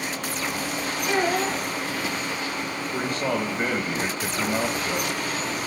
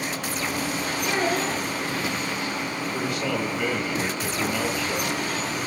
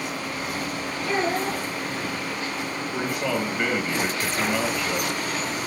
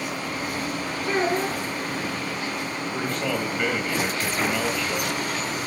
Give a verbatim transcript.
Pretty solid bed, you gotta keep your mouth shut.